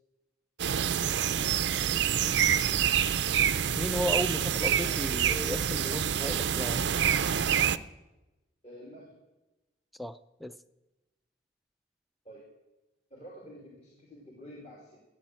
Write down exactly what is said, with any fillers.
مين هو أول منتخب أفريقي يصل لنصف نهائي كأس العالم؟ المغرب. صح، بس طيب الرقم اللي بيلبسه كيفن دي بروين مع السيتي